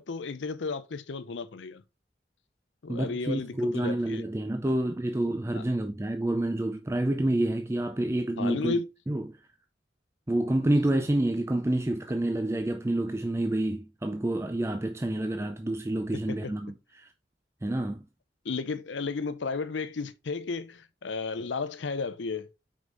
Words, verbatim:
तो एक जगह तो आपको स्टेबल होना पड़ेगा। तो यार ये बच्चे वाली स्कूल दिक्कत हो जाने लग जाती है। जाते हैं ना, तो ये तो हर हाँ जगह होता है। गवर्नमेंट जॉब, प्राइवेट में ये है कि आप एक हाँ, लेकिन नौकरी वही हो, वो कंपनी तो ऐसे नहीं है कि कंपनी शिफ्ट करने लग जाएगी अपनी लोकेशन, नहीं भाई हमको यहाँ पे अच्छा नहीं लग रहा तो दूसरी लोकेशन पे आना, है ना। लेकिन लेकिन वो प्राइवेट में एक चीज है कि अ, लालच खाया जाती है।